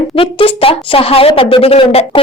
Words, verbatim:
വ്യത്യസ്ത സഹായ പദ്ധതികളുണ്ട്.